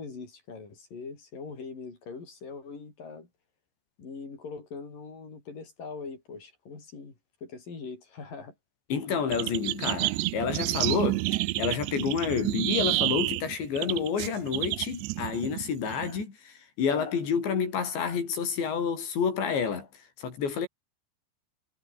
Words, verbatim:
existe, cara. Você, você é um rei mesmo, caiu do céu e tá me, me colocando no, no pedestal aí, poxa. Como assim? Fico até sem jeito. Então, Leozinho, cara, ela já falou, ela já pegou uma Airbnb, ela falou que tá chegando hoje à noite aí na cidade e ela pediu pra me passar a rede social sua pra ela. Só que daí eu falei,